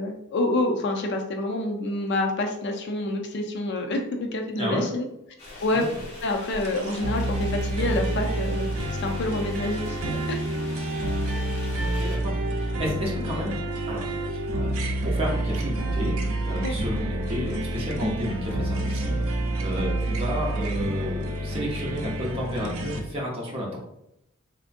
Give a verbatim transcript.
Au au enfin, je sais pas, c'était vraiment mon ma fascination, mon obsession, heu, le café de la Ah ouais? machine. Ouais, après, heu, en général, quand tu es fatigué à la fac, heu, c'est un peu le remède magique. OK, d'accord. Est-ce est-ce que quand même alors, heu, pour faire du café goûté, heu, selon ton thé, heu, spécialement au thé du café Saint-Lucie, heu, tu vas, heu, sélectionner la bonne température et faire attention à la temps.